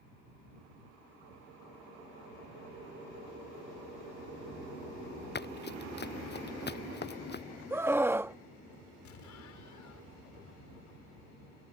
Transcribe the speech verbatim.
(no speech)